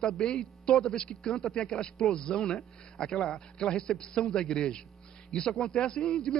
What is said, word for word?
bem, e toda vez que canta tem aquela explosão, né? Aquela, aquela recepção da igreja. Isso acontece em dimensões